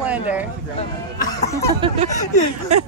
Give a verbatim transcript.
Slander.